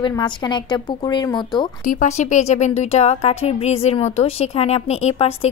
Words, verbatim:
মাঝখানে একটা পুকুরের মতো, দুই পাশে পেয়ে যাবেন দুইটা কাঠের ব্রিজের মতো, সেখানে আপনি এ পাশ থেকে